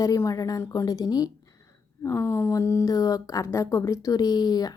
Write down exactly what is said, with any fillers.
ಕರಿ ಮಾಡೋಣ ಅಂದ್ಕೊಂಡಿದ್ದೀನಿ. ಒಂದು ಅರ್ಧ ಕೊಬ್ಬರಿ ತುರಿ